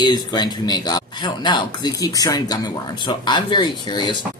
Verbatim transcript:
is going to make up? I don't know, because they keep showing gummy worms, so I'm very curious